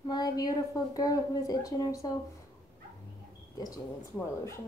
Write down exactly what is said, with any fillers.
My beautiful girl who is itching herself. Guess she needs more lotion.